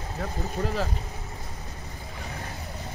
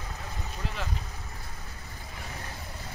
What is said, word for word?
내가 불이 불에다